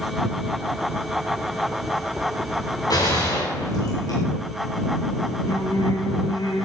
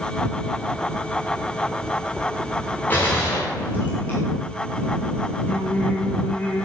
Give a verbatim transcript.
(no speech)